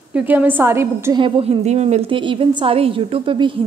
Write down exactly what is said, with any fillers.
क्योंकि हमें सारी बुक जो है वो हिंदी में मिलती है। इवन सारे यूट्यूब पे भी